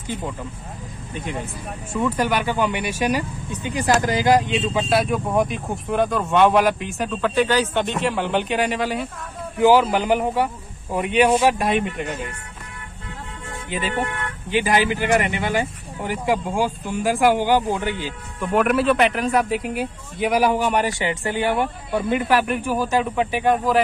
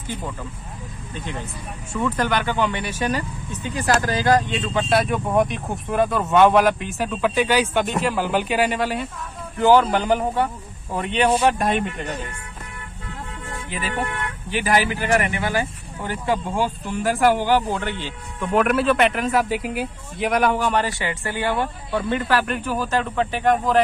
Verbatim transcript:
इसकी बॉटम देखिए guys, suit salwar का कॉम्बिनेशन है। इसी के साथ रहेगा ये दुपट्टा जो बहुत ही खूबसूरत और वाव वाला पीस है। दुपट्टे गाइस सभी के मलमल के रहने वाले हैं, प्योर मलमल होगा और ये होगा ढाई मीटर का गाइस। ये देखो ये ढाई मीटर का रहने वाला है और इसका बहुत सुंदर सा होगा बॉर्डर। ये तो बॉर्डर में जो पैटर्न आप देखेंगे ये वाला होगा हमारे शर्ट से लिया हुआ और मिड फैब्रिक जो होता है दुपट्टे का वो